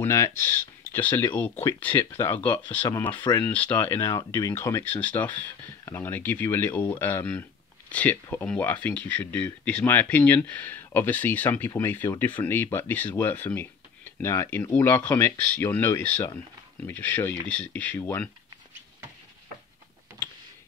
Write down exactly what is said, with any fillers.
Nights. Just a little quick tip that I got for some of my friends starting out doing comics and stuff, and I'm going to give you a little um, tip on what I think you should do. This is my opinion. Obviously some people may feel differently, but this has worked for me. Now in all our comics you'll notice something. Let me just show you. This is issue one.